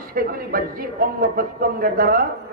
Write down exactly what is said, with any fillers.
সেগুলি বাহ্যিক অঙ্গ প্রত্যঙ্গের দ্বারা